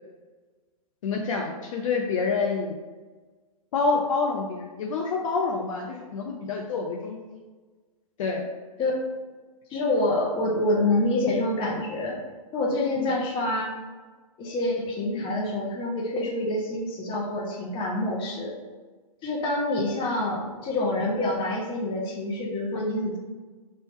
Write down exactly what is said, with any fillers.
怎么讲，去对别人包包容别人，也不能说包容吧，就是可能会比较以自我为中心。对。对，其实我我我能理解这种感觉。那我最近在刷一些平台的时候，他们会推出一个新词，叫做情感漠视。就是当你向这种人表达一些你的情绪，比如说你很